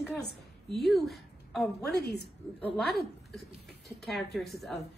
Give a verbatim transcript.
Girls, you are one of these, a lot of characteristics of